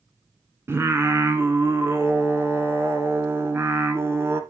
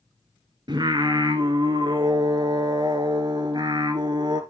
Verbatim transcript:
(no speech)